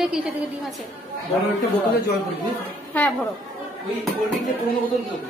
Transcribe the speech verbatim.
ডিম আছে। হ্যাঁ ভরো। ওই কোল্ড ড্রিঙ্কের পুরনো বোতল